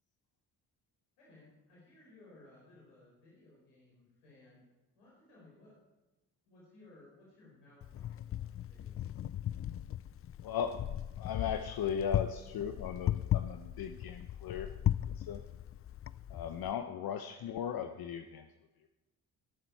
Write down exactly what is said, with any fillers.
Hey man, I hear you're a bit of a video game fan. Why don't you tell me what what's your what's your mountain on video games? Well, I'm actually, yeah, that's true. I'm a, I'm a big game player. It's a uh, Mount Rushmore of video games.